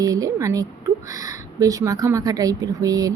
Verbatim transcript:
এলে মানে একটু বেশ মাখা মাখা টাইপের হয়ে এলে